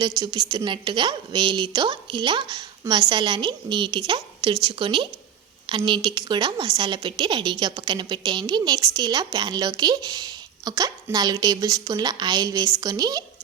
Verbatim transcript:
చూపిస్తున్నట్టుగా వేలితో ఇలా మసాలాని నీట్గా తుడుచుకొని అన్నింటికి కూడా మసాలా పెట్టి రెడీగా పక్కన పెట్టేయండి. నెక్స్ట్ ఇలా ప్యాన్లోకి ఒక నాలుగు టేబుల్ స్పూన్ల ఆయిల్ వేసుకొని